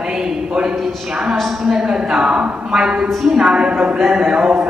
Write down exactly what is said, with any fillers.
Ei, politician, aș spune că da, mai puțin are probleme o